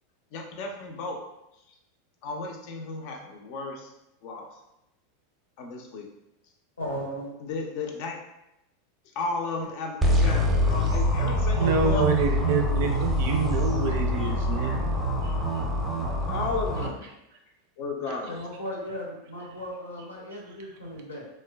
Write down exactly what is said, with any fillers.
Yeah, definitely both. Always team who had the worst loss of this week. The, the, that all of them after the show. Everybody know what it is, nigga. You know what it is, man. All of them were garbage. My boy, uh, my boy, uh, Mike Evans is coming back.